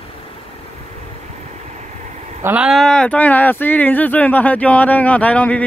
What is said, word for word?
啊来来来，终于来了！十一零四最近帮中华灯看台东 P P。